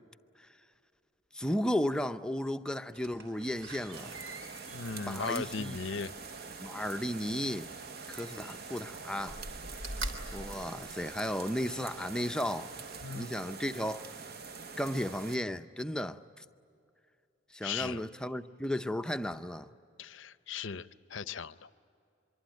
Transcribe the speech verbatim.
足够让欧洲各大俱乐部艳羡了。嗯，巴雷西、马尔蒂尼、科斯塔库塔，哇塞，还有内斯塔、内绍，你想这条钢铁防线真的想让个他们这个球太难了，是太强了。